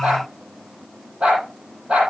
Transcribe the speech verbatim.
(no speech)